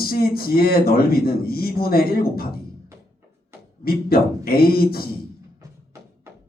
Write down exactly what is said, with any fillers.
씨디의 넓이는 이분의 일 곱하기 밑변 에이디